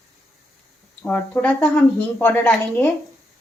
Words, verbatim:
और थोड़ा सा हम हींग पाउडर डालेंगे